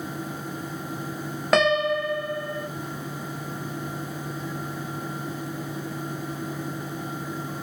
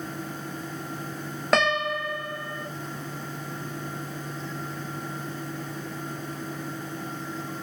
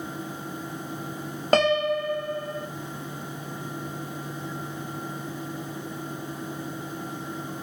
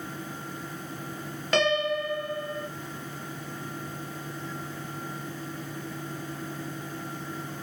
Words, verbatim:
(no speech)